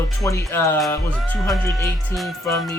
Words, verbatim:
twenty, uh, what was it, two hundred eighteen from me.